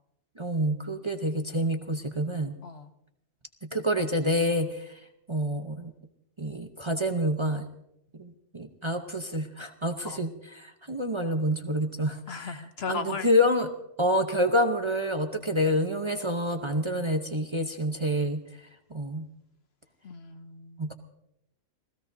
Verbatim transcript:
어 그게 되게 재밌고 지금은 어. 그거를 이제 내 어 이 과제물과 이 이 아웃풋을 어. 아웃풋이 한국말로 뭔지 모르겠지만 아무튼 결과물? 그런 어 결과물을 어떻게 내가 응용해서 만들어내지 이게 지금 제일 어 음. 어 거